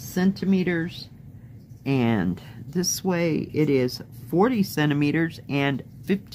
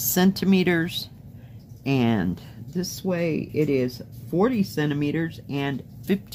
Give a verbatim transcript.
centimeters, and this way it is forty centimeters and fifteen